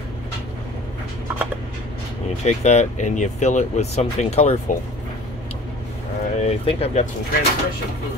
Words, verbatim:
You take that and you fill it with something colorful. I think I've got some transmission fluid.